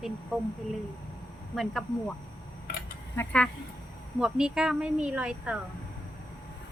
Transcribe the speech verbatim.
เป็นกลมไปเลยเหมือนกับหมวกนะคะหมวกนี้ก็ไม่มีรอยต่อ